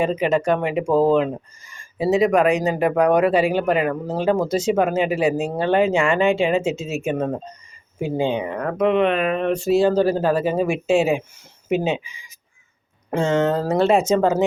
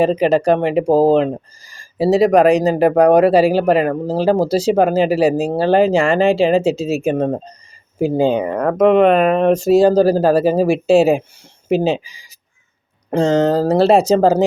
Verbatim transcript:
കയറി കിടക്കാൻ വേണ്ടി പോവുകയാണ്. എന്നിട്ട് പറയുന്നുണ്ട്, ഓരോ കാര്യങ്ങൾ പറയണം. നിങ്ങളുടെ മുത്തശ്ശി പറഞ്ഞു കേട്ടില്ലേ, നിങ്ങളെ ഞാനായിട്ടാണ് തെറ്റിരിക്കുന്നത്. പിന്നെ അപ്പോൾ ശ്രീകാന്ത് പറയുന്നുണ്ട്, അതൊക്കെ അങ്ങ് വിട്ടേരെ. പിന്നെ നിങ്ങളുടെ അച്ഛൻ പറഞ്ഞ